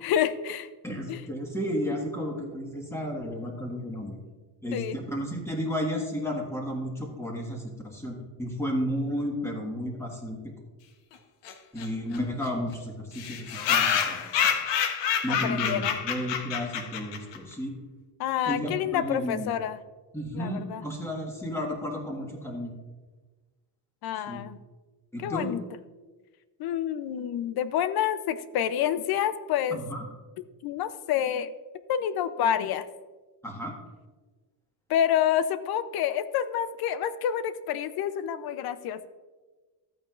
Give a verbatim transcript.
Este, sí, y así como que princesa de igual con el nombre. Este, Sí. pero sí te digo, a ella sí la recuerdo mucho por esa situación y fue muy, pero muy paciente y me dejaba muchos ejercicios me aprendía las letras y todo esto, sí. Ah, qué Ella linda fue como, profesora, la verdad. ujú, o sea, sí la recuerdo con mucho cariño, Ah, sí. qué ¿Y bonito. tú? Mm, de buenas experiencias, pues, Ajá, no sé, he tenido varias, ajá, pero supongo que esto es más que, más que buena experiencia, es una muy graciosa.